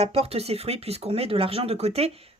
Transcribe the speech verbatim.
porte ses fruits puisqu'on met de l'argent de côté